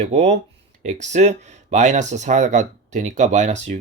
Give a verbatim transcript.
되고 x 마이너스 사가 되니까 마이너스 육이